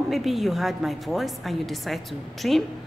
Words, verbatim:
Maybe you heard my voice and you decide to trim.